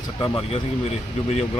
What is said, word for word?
ਸੱਟਾਂ ਮਾਰੀਆਂ ਸੀ ਮੇਰੇ ਜੋ ਮੇਰੀ ਉਂਗਲਾਂ